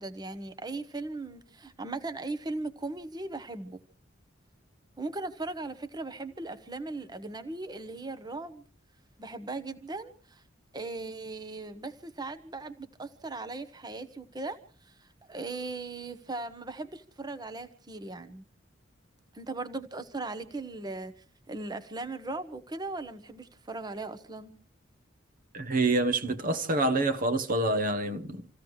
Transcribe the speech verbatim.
ده يعني اي فيلم، عامة اي فيلم كوميدي بحبه. وممكن اتفرج على فكرة، بحب الافلام الاجنبي اللي هي الرعب، بحبها جدا. إيه بس ساعات بقى بتأثر عليا في حياتي وكده، إيه فما بحبش اتفرج عليها كتير يعني. انت برضو بتأثر عليك ال- الافلام الرعب وكده، ولا ما بتحبش تتفرج عليها اصلا؟ هي مش بتأثر عليا خالص ولا يعني،